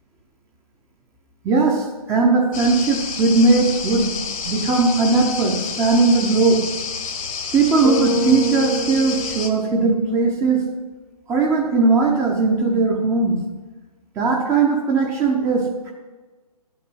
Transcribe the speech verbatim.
Yes, and the friendship we'd make would become a network spanning the globe. People who would teach us skills, show us hidden places, or even invite us into their homes. That kind of connection is